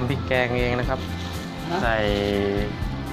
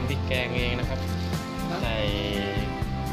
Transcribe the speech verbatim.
พริกแกงเองนะครับใส่